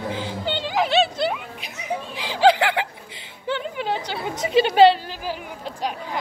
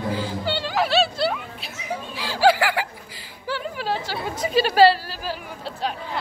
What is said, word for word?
Beni vuracak, bu çünkü belli, beni vuracak.